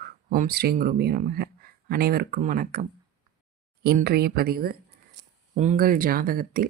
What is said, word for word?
ஓம் ஸ்ரீ குருபியோ நமக. அனைவருக்கும் வணக்கம். இன்றைய பதிவு, உங்கள் ஜாதகத்தில்